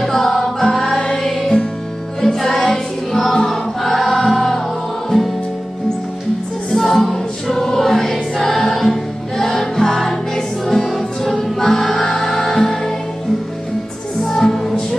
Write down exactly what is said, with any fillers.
ต่อไปหัวใจที่มองพระองค์จะทรงช่วยเธอเดินผ่านไปสู่จุดหมาย